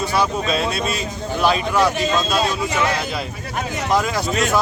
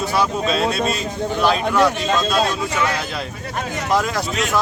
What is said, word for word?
ਸਾਹਿਬ ਕੋ ਗਏ ਨੇ ਵੀ ਲਾਈਟ ਰਾਤ ਦੀ ਬੰਦ ਆ ਤੇ ਉਹਨੂੰ ਚਲਾਇਆ ਜਾਏ, ਪਰ ਐਸ ਡੀ ਓ